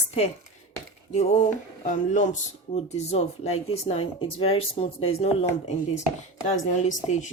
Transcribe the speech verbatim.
stir, the whole um lumps will dissolve like this. Now it's very smooth, there's no lump in this. That's the only stage